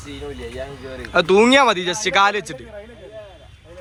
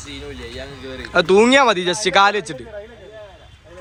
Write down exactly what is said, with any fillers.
തൂങ്ങിയാ മതി ജസ്റ്റ് കാല് വെച്ചിട്ട്.